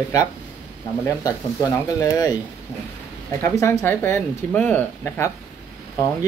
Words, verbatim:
ครับเรามาเริ่มตัดขนตัวน้องกันเลยนะครับพี่ช่างใช้เป็นทริมเมอร์นะครับของ